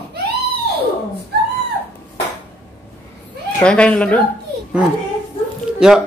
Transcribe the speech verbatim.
Kain-kain lang doon. Hmm. Yeah.